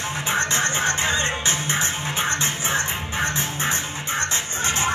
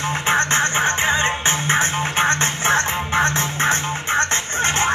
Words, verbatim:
(no speech)